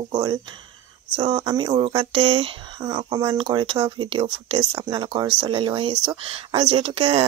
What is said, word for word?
গ'ল সো আমি উৰুকাতে অকমান কৰি থোৱা ভিডিও ফুটেজ আপোনালোকৰ ওচৰলৈ লৈ আহিছো আৰু যেহেতুকে